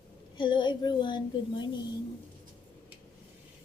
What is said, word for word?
Hello everyone, good morning.